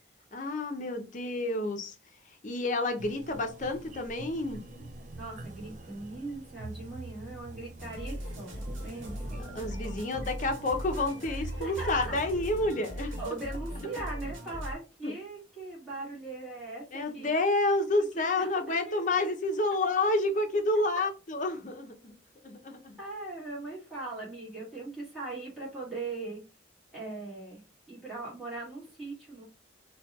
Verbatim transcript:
Ah, meu Deus. E ela grita bastante também? Nossa, grita, menina do céu, de manhã é uma gritaria que só, pensa. Os vizinhos daqui a pouco vão ter expulsado aí, mulher. Ou denunciar, né? Falar que, que barulheira é essa Meu aqui. Deus do céu, não aguento mais esse zoológico aqui do lado. Ah, minha mãe fala, amiga, eu tenho que sair para poder é, ir para morar num sítio,